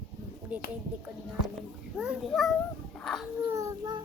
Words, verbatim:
Dito yung likod namin.